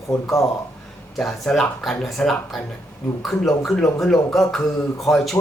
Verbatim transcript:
คนก็จะสลับกันนะสลับกันนะอยู่ขึ้นลงขึ้นลงขึ้นลงก็คือคอยช่วย